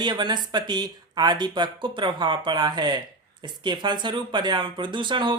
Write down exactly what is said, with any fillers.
ये वनस्पति आदि पर कुप्रभाव पड़ा है। इसके फलस्वरूप पर्यावरण प्रदूषण हो